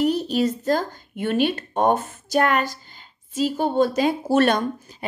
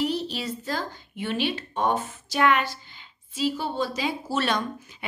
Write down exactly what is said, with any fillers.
C is the unit of charge. C को बोलते हैं कूलम.